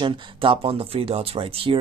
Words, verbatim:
tap on the three dots right here.